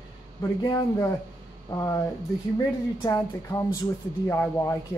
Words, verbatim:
But again, the, uh, the humidity tent that comes with the D I Y kit